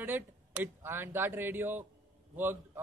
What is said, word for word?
it, it and that radio worked. Uh,